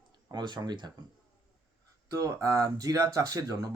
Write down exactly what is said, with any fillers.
আমাদের সঙ্গেই থাকুন। তো জিরা চাষের জন্য